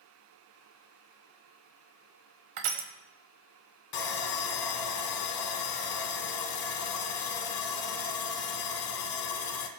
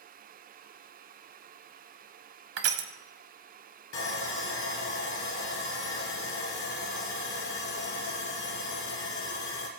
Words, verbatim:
(no speech)